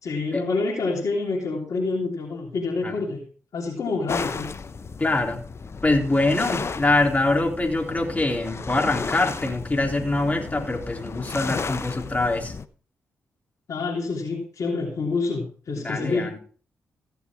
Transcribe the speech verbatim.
Sí, fue la única vez que me quedó prendido el micrófono, que yo recuerde, así como grave. Claro, pues bueno, la verdad, bro, pues yo creo que voy a arrancar, tengo que ir a hacer una vuelta, pero pues un gusto hablar con vos otra vez. Ah, listo, sí, siempre, con gusto. Pues, Dale, ya.